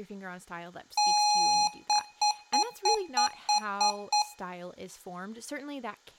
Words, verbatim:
your finger on style that speaks to you when you do that. And that's really not how style is formed. Certainly that